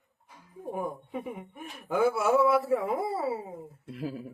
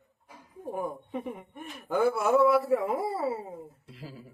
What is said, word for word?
હવે હવે વાત કે હું